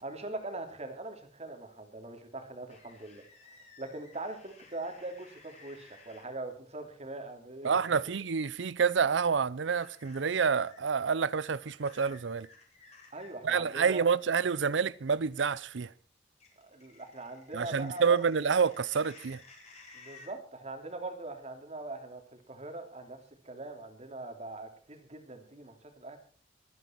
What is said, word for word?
انا مش هقول لك انا هتخانق، انا مش هتخانق مع حد، انا مش بتاع خناقات الحمد لله. لكن انت عارف انت ممكن تبقى قاعد تلاقي كرسي طب في وشك ولا حاجه بسبب خناقه. اه احنا في في كذا قهوه عندنا في اسكندريه، آه، قال لك يا باشا مفيش ماتش اهلي وزمالك. ايوه احنا فعلا اي عندنا. ماتش اهلي وزمالك ما بيتذاعش فيها، احنا عندنا عشان بقى بسبب ان برضه. القهوه اتكسرت فيها. بالظبط احنا عندنا برضو، احنا عندنا بقى احنا في القاهره نفس الكلام، عندنا بقى كتير جدا تيجي ماتشات الاهلي.